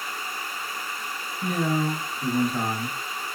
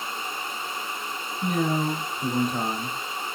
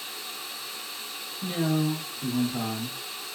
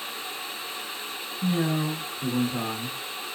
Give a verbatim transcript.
No. He went on.